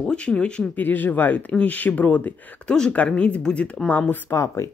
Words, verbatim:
Очень-очень переживают нищеброды. Кто же кормить будет маму с папой?